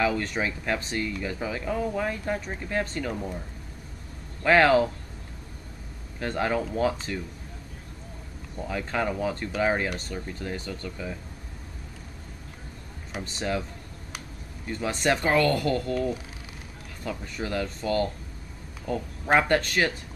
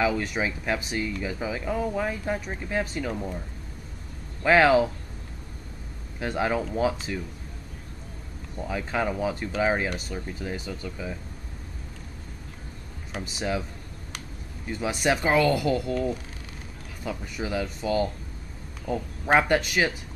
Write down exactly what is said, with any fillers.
I always drank the Pepsi. You guys are probably like, oh, why are you not drinking Pepsi no more? Well, because I don't want to. Well, I kind of want to, but I already had a Slurpee today, so it's okay. From Sev. Use my Sev card. Oh, ho, ho. I thought for sure that would fall. Oh, wrap that shit.